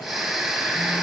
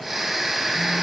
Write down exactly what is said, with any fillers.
(no speech)